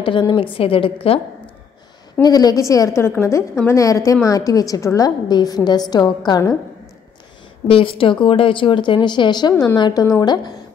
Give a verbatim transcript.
ഇതൊന്ന് മിക്സ് ചെയ്തെടുക്കുക. ഇനി ഇതിലേക്ക് ചേർത്തെടുക്കുന്നത് നമ്മൾ നേരത്തെ മാറ്റി വെച്ചിട്ടുള്ള ബീഫിൻ്റെ സ്റ്റോക്കാണ്. ബീഫ് സ്റ്റോക്ക് കൂടെ വെച്ച് കൊടുത്തതിന് ശേഷം നന്നായിട്ടൊന്നുകൂടെ